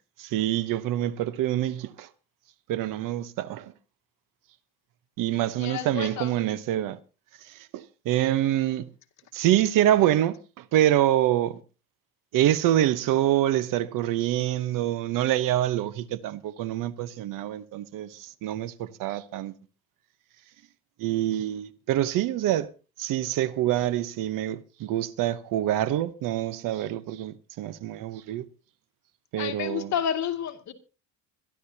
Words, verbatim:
Sí, yo formé parte de un equipo, pero no me gustaba. Y más o ¿Y menos eras también como bueno? en esa edad. Em, sí, sí era bueno, pero eso del sol, estar corriendo, no le hallaba lógica tampoco, no me apasionaba, entonces no me esforzaba tanto. Y, pero sí, o sea, sí sé jugar y sí me gusta jugarlo, no saberlo porque se me hace muy aburrido. A mí me Pero gusta ver los, mon-